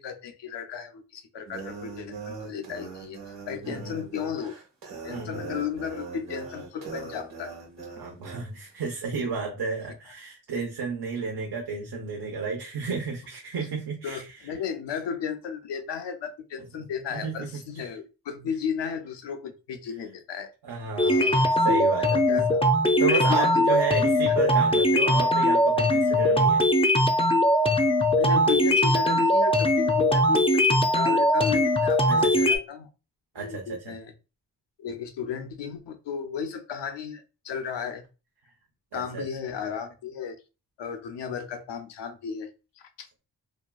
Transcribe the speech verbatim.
कहते हैं कि लड़का है वो किसी प्रकार का कोई टेंशन तो लेता ही नहीं है। भाई टेंशन क्यों लो? टेंशन अगर लूंगा तो फिर टेंशन खुद बन जाता है। सही बात है यार, टेंशन नहीं लेने का टेंशन देने का, राइट। तो नहीं, न तो टेंशन लेना है न तो टेंशन देना है, बस खुद भी जीना है, दूसरों को भी जीने देना है। हाँ सही बात है। तो बस आप जो है इसी पर काम करते हो, और कोई आपका बिजनेस वगैरह नहीं है? अच्छा अच्छा अच्छा, एक स्टूडेंट ही हूँ, तो वही सब कहानी है, चल रहा है, काम भी है, आराम भी है, और दुनिया भर का काम झाम भी है।